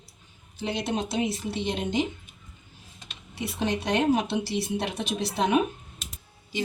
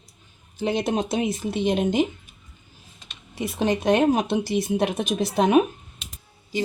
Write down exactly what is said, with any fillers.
ఇలాగైతే మొత్తం ఈసులు తీయాలండి. తీసుకుని అయితే మొత్తం తీసిన తర్వాత చూపిస్తాను.